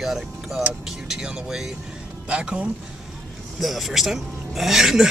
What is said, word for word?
Got a uh, Q T on the way back home the first time. And